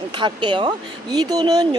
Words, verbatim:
갈게요. 이 도는